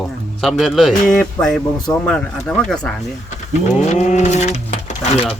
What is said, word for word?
สำเร็จเลยที่ไปบวงสรวงมาอาตมาก็สร้างนี่โอ้